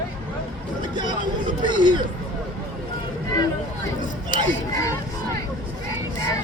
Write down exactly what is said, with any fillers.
Again, I want to be here.